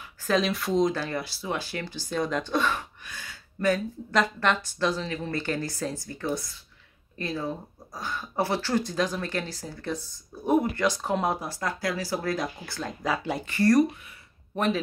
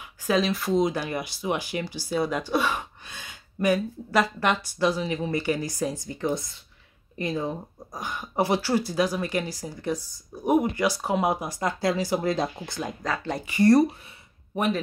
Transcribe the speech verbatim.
selling food and you are so ashamed to sell that. Oh, man, that that doesn't even make any sense, because, you know, of a truth, it doesn't make any sense, because who would just come out and start telling somebody that cooks like that, like you, when they